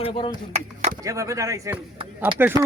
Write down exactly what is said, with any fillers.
যেভাবে দাঁড়াইছেন আপনি